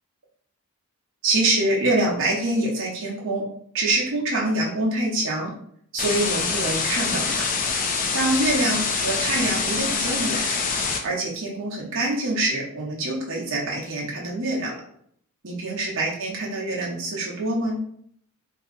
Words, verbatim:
其实月亮白天也在天空，只是通常阳光太强，所以我们不能看到它。当月亮和太阳离得比较远，而且天空很干净时，我们就可以在白天看到月亮了。你平时白天看到月亮的次数多吗？